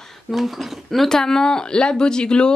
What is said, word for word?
Donc notamment la Body Glow.